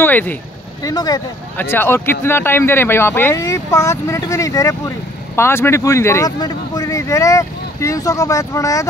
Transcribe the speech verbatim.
गए थे? तीनों गए थे। अच्छा, और कितना टाइम दे रहे हैं भाई वहाँ पे? पाँच मिनट भी नहीं दे रहे पूरी। पाँच मिनट पूरी नहीं दे रहे? पाँच मिनट भी पूरी नहीं दे रहे। तीन सौ का बैच बनाया था।